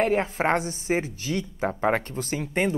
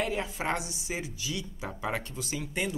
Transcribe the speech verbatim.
a frase ser dita para que você entenda